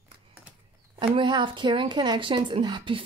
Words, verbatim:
And we have caring connections and happy